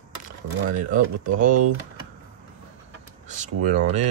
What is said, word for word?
Line it up with the hole. Screw it on in.